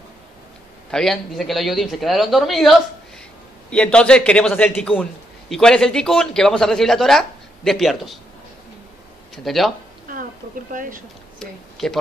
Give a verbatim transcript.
¿Está bien? Dicen que los Yehudim se quedaron dormidos y entonces queremos hacer el tikkun. ¿Y cuál es el tikkun? Que vamos a recibir la Torá despiertos. ¿Se entendió? Ah, por culpa de ellos. Sí. Que por